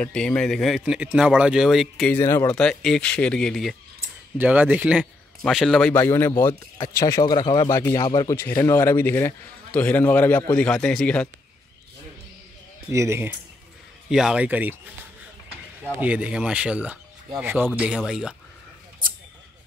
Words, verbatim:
Team है देखें, इतने इतना बड़ा जो है वो एक केज देना पड़ता है एक शेर के लिए। जगह देख लें माशाल्लाह भाई, भाइयों ने बहुत अच्छा शौक़ रखा हुआ है। बाकी यहाँ पर कुछ हिरन वगैरह भी दिख रहे हैं, तो हिरन वगैरह भी आपको दिखाते हैं इसी के साथ। ये देखें, ये आ गई करीब, ये देखें माशाल्लाह, शौक़ देखें भाई का।